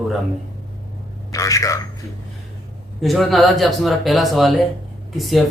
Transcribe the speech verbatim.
Programme में। नमस्कार। यशोवर्धन आजाद जी, आपसे मेरा पहला सवाल है कि